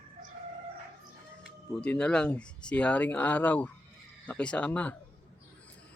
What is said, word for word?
Buti na lang si Haring Araw nakisama.